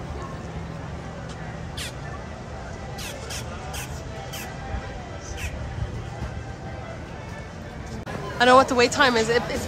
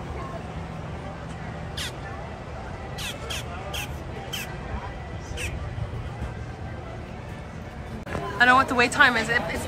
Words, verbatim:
I don't know what the wait time is. It, it's